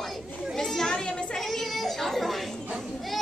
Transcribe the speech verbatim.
Miss Nadia, Miss Amy.